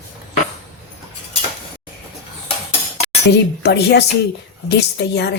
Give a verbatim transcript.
मेरी बढ़िया सी डिश तैयार है।